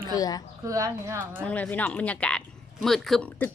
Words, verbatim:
เกลือเกลือพี่น้องมึงเลยพี่น้องบรรยากาศมืดคึมตึก